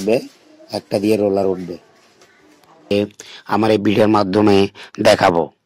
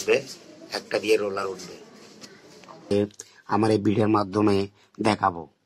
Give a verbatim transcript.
একটা দিয়ে রোলার উঠবে আমার এই ভিডিওর মাধ্যমে দেখাবো।